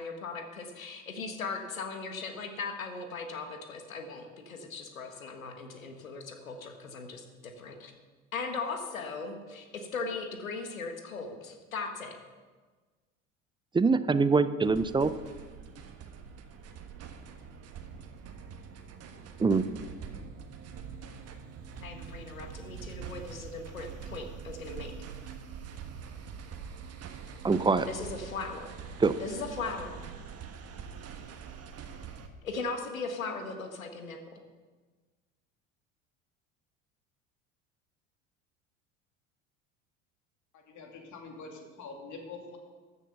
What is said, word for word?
your product, because if you start selling your shit like that, I won't buy Java Twist. I won't, because it's just gross and I'm not into influencer culture because I'm just different. And also, it's thirty-eight degrees here, it's cold. That's it. Didn't Hemingway kill himself? Mm. I interrupted me to avoid this is an important point I was going to make. I'm quiet. This is a flower. Go. This is a flower. It can also be a flower that looks like a nipple. You have to tell me what's called nipple flower.